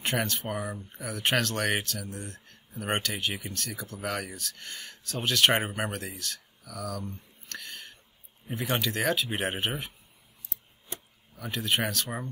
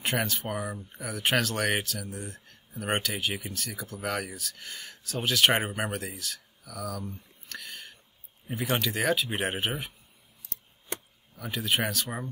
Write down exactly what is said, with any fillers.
transform, uh, the translate, and the and the rotate, you can see a couple of values. So we'll just try to remember these. Um, if you go into the attribute editor, onto the transform,